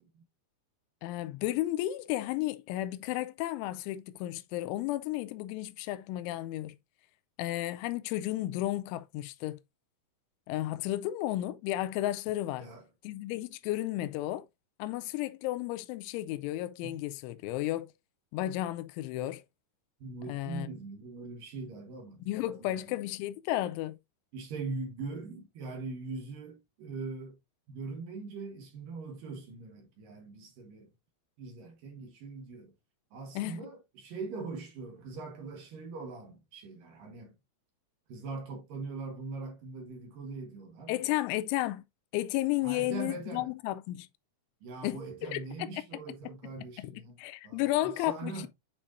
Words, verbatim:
Ee, bölüm değil de hani e, bir karakter var sürekli konuştukları. Onun adı neydi? Bugün hiçbir şey aklıma gelmiyor. Ee, hani çocuğun drone kapmıştı. Ee, hatırladın mı onu? Bir arkadaşları var. Ya Dizide hiç görünmedi o. Ama sürekli onun başına bir şey geliyor. Yok yenge söylüyor, yok bacağını kırıyor. Muhittin Ee, miydi? Böyle bir şeydi galiba ama yok tam başka bir şeydi de adı. işte gö gö- yani yüzü e, görünmeyince ismini unutuyorsun demek ki. Yani biz tabii izlerken geçiyor gidiyor. Aslında şey de hoştu. Kız arkadaşlarıyla olan şeyler. Hani kızlar toplanıyorlar, bunlar hakkında dedikodu ediyorlar. Etem, Etem. Etem'in Ha, Ethem yeğeni drone Ethem. kapmış. Ya bu Ethem neymiş be o Ethem kardeşim ya? Ha, Drone efsane. kapmış.